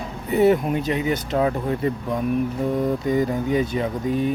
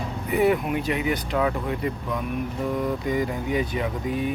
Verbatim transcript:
ਇਹ ਹੋਣੀ ਚਾਹੀਦੀ ਹੈ ਸਟਾਰਟ ਹੋਏ ਤੇ ਬੰਦ ਤੇ ਰਹਿੰਦੀ ਹੈ ਜਗਦੀ।